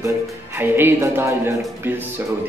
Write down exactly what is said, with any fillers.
حيعيد تايلر بالسعودية.